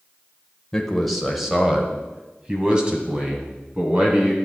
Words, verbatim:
Nicholas, I saw it. He was to blame, but why do you